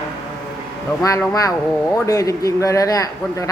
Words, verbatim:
ลงมาลงมาโอ้โหดื้อจริงๆเลยนะเนี่ยคนจะ